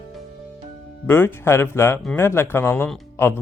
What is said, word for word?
Böyük hərflə ümumiyyətlə kanalın adını